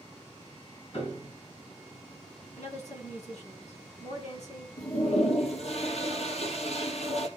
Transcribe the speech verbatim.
Another set of musicians, more dancing.